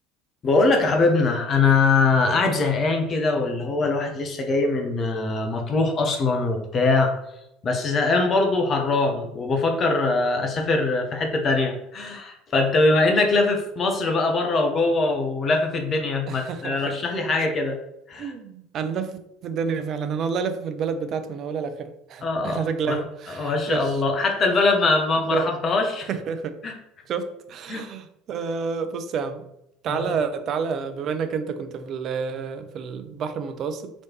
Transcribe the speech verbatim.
بقول لك يا حبيبنا، انا قاعد زهقان كده، واللي هو الواحد لسه جاي من آه، مطروح اصلا وبتاع. بس زهقان برضه وحران، وبفكر آه، اسافر في حتة تانية. فانت بما انك لافف في مصر بقى، بره وجوه، ولافف الدنيا، ما ترشح لي حاجة كده؟ انا لف في الدنيا فعلا. انا والله لف في البلد بتاعتي من اولها لاخرها على اه رجلها. ما ما شاء بص. الله، حتى البلد ما ما ما رحمتهاش. شفت. آه، بص يا عم. تعالى تعالى، بما انك انت كنت في ال- في البحر المتوسط.